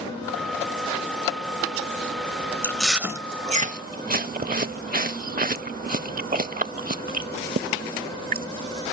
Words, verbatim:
(no speech)